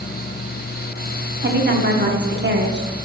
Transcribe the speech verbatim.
Having number one, marriage.